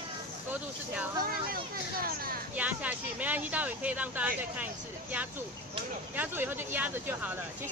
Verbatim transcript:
勾住四条，都还没有看到啦。压下去，没关系，待会可以让大家再看一次，压住，压住以后就压着就好了。其实